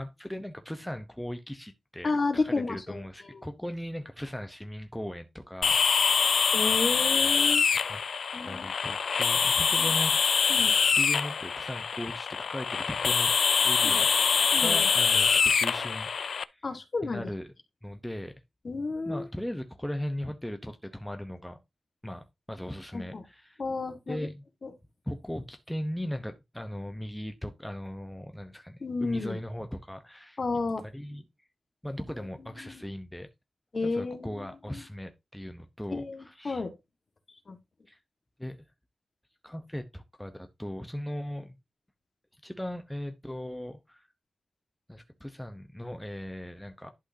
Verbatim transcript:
マップでなんかプサン広域市ってああ、書出かれててまるすと思うんですけど、ここになんかプサン市民公園とかあったええりとか、本当にね、うん、上になってプサン広域市って書かれてるところのエリアが、あの、ちょっと中心あ、そうになんなです。るので、うまあ、ーん。とりあえずここら辺にホテル取って泊まるのが、まあ、まずおすすめ。ああ、なるで、ほど。ここを起点になんか、あの、右とか、あの、なんですかね、う海沿いん。の方とか行っああ、たり、まあ、どこでもアクセスいいんで、まずはここええがおすすめっていうのと、ええはい。さで、カフェとかだと、その、一番、えっと、なんですか、プサンの、えー、なんか、